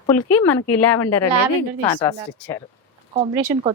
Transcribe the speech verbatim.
Purple కి మనకి lavender అనేది కాంట్రాస్ట్ ఇచ్చారు. కాంబినేషన్